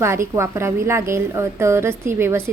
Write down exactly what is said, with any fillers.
बारीक वापरावी लागेल, तरच ती व्यवस्थित